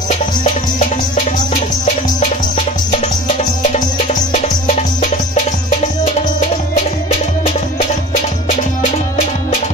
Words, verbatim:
(no speech)